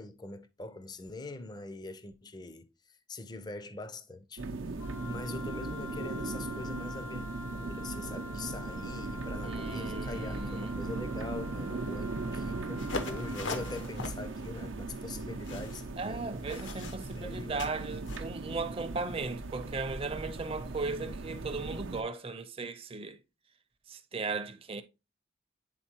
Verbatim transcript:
come pipoca no cinema e a gente se diverte bastante. Mas eu tô mesmo querendo essas coisas mais aventura, assim, sabe? De sair, ir pra natureza, caiaque é uma coisa legal, né? Eu vou até pensar aqui, né, nas possibilidades. É, veja tem possibilidades, um, um acampamento, porque geralmente é uma coisa que todo mundo gosta, não sei se, se tem área de quem.